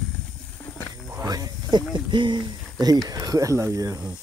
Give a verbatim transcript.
Ahí, juega la vieja.